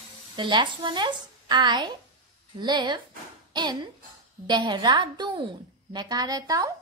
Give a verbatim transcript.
The last one is I live in Dehradun. मैं कहाँ रहता हूँ?